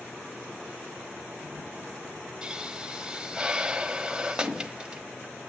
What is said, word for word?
(no speech)